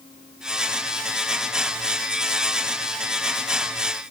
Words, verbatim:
(no speech)